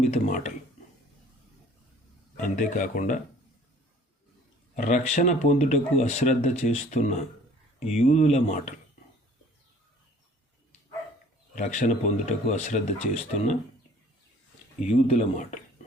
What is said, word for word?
మిత మాటలు. అంతేకాకుండా రక్షణ పొందుటకు అశ్రద్ధ చేస్తున్న యూదుల మాటలు. రక్షణ పొందుటకు అశ్రద్ధ చేస్తున్న యూదుల మాటలు.